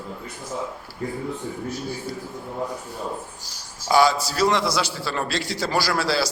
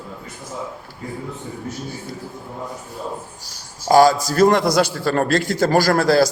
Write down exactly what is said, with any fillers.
А цивилната заштита на објектите можеме да ја